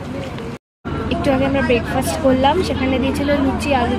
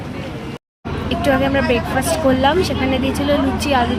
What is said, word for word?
একটু আগে আমরা ব্রেকফাস্ট করলাম, সেখানে দিয়েছিল লুচি, আলু